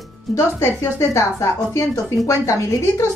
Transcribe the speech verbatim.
dos tercios de taza o ciento cincuenta mililitros